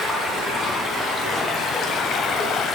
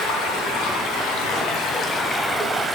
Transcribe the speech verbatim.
(no speech)